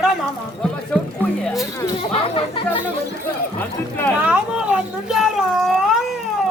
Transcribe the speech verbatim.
மாமா மாமா வந்துட்டாரோ